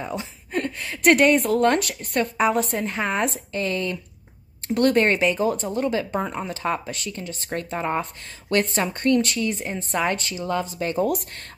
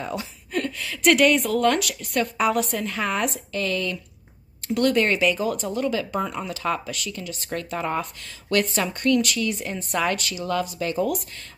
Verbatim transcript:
Oh. Today's lunch, so Allison has a blueberry bagel. It's a little bit burnt on the top, but she can just scrape that off with some cream cheese inside. She loves bagels.